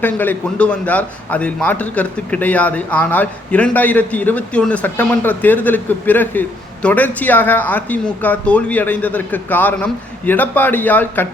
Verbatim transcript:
சட்டங்களை கொண்டு வந்தார், அதில் மாற்று கருத்து கிடையாது. ஆனால் இரண்டாயிரத்தி இருபத்தி ஒன்று சட்டமன்ற தேர்தலுக்கு பிறகு தொடர்ச்சியாக அதிமுக தோல்வி அடைந்ததற்கு காரணம் எடப்பாடியால் கட்